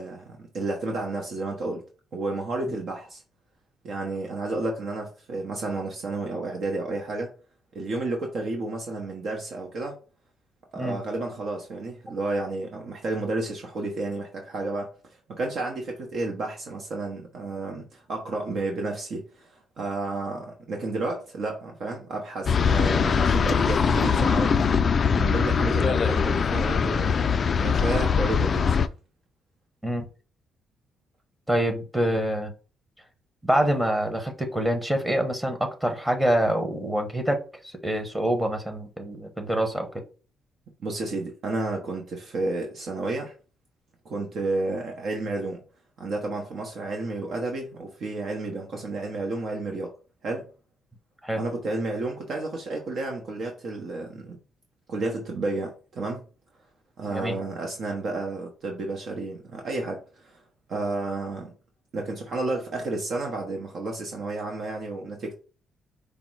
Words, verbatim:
الاعتماد على النفس زي ما انت قلت، ومهارة البحث. يعني انا عايز اقول لك ان انا في مثلا وانا في ثانوي او اعدادي او اي حاجة، اليوم اللي كنت اغيبه مثلا من درس او كده، آه، امم. غالبا خلاص فاهمني، اللي هو يعني محتاج المدرس يشرحه لي تاني، محتاج حاجة بقى. ما كانش عندي فكرة ايه البحث مثلا، آم، اقرأ ب- بنفسي. آه لكن دلوقتي لا، فاهم، ابحث، آه اشوف ادوات تساعدني. من ضمن الحاجات اللي فعلا. بتعجبني في القراية قراءة القصص. امم. طيب، آه، بعد ما دخلت الكلية انت شايف ايه مثلا اكتر حاجة واجهتك س- آه، صعوبة مثلا في ال- في الدراسة او كده؟ بص يا سيدي، انا كنت في ثانوية، كنت علمي علوم. عندها طبعا في مصر علمي وأدبي، وفي علمي بينقسم لعلمي علوم وعلمي رياضة. حلو. حلو. أنا كنت علمي علوم، كنت عايز أخش أي كلية من كليات ال- الكليات الطبية، تمام. جميل. آه، أسنان بقى، طب بشري، آه، أي حاجة. آه، لكن سبحان الله في آخر السنة بعد ما خلصت ثانوية عامة يعني ونتيجة